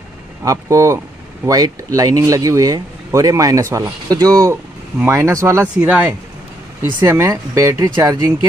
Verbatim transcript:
आपको white lining लगी हुई है और ये माइनस वाला। तो जो माइनस वाला सिरा है इससे हमें बैटरी चार्जिंग के